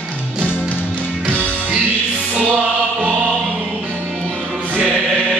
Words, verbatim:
I sława